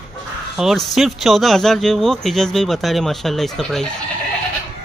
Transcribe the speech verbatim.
और सिर्फ चौदह हज़ार जो है वो एजाज भाई बता रहे माशाल्लाह इसका प्राइस।